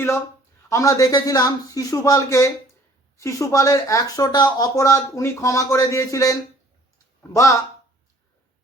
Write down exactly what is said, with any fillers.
ছিল। আমরা দেখেছিলাম শিশুপালকে, শিশুপালের একশোটা অপরাধ উনি ক্ষমা করে দিয়েছিলেন, বা